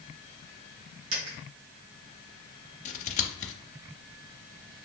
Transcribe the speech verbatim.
(no speech)